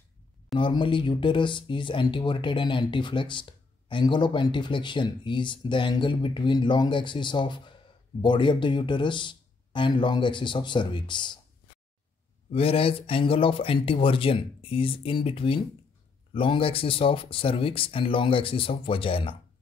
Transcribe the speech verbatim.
Normally uterus is anteverted and antiflexed. Angle of antiflexion is the angle between long axis of body of the uterus and long axis of cervix. Whereas angle of anteversion is in between long axis of cervix and long axis of vagina.